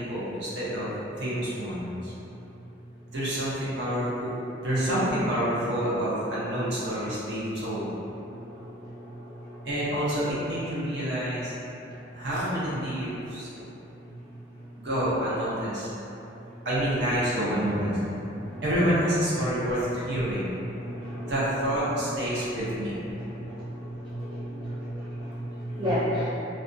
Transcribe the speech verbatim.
people instead of famous ones. There's something powerful there's something powerful about unknown stories being told. And also it made you realize how many lives go unnoticed. I mean lives go unnoticed. Everyone has a story worth hearing. That thought stays with me. Yeah.